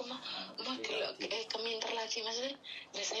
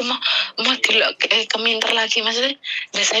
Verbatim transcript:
Cuma, cuma kalau kami ntar lagi maksudnya, biasanya